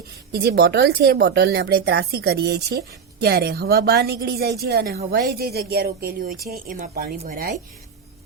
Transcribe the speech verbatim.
એ જે બોટલ છે બોટલને આપણે ત્રાસી કરીએ છીએ ત્યારે હવા બહાર નીકળી જાય છે અને હવાએ જે જગ્યા રોકેલી હોય છે એમાં પાણી ભરાય